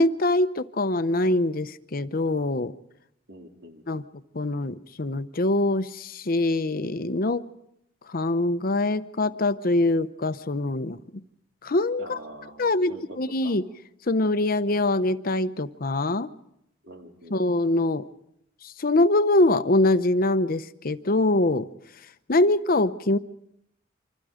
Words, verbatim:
たいとかはないんですけど、うんうん、なんかこの、その上司の考え方というか、その、考え方は別に、その売り上げを上げたいとか、うんうん、その、その部分は同じなんですけど、何かを決め